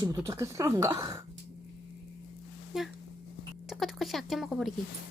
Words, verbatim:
지금 도착했을란가? 야, 쪼꼬쪼꼬 샤켜 먹어버리기.